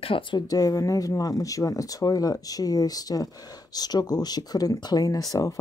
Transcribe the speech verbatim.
cats would do. And even like when she went to the toilet, she used to struggle. She couldn't clean herself